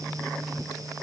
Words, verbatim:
(no speech)